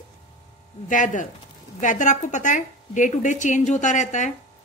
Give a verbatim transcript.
weather weather आपको पता है डे टू डे चेंज होता रहता है,